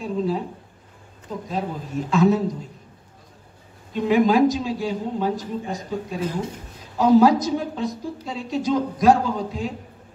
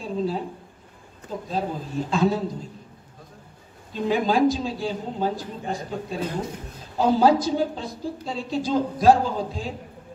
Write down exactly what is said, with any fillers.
ना तो गर्व हुई, आनंद हुई कि मैं मंच में गए हूँ, मंच में प्रस्तुत करे हूँ और मंच में प्रस्तुत करे के जो गर्व होते